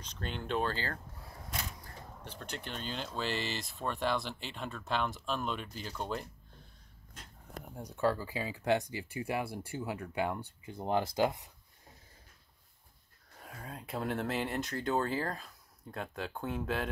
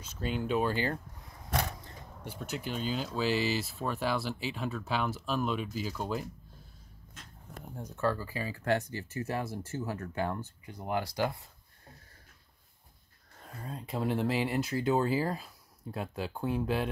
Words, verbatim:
screen door here. This particular unit weighs four thousand eight hundred pounds unloaded vehicle weight. It has a cargo carrying capacity of two thousand two hundred pounds, which is a lot of stuff. Alright, coming in the main entry door here, you've got the queen bed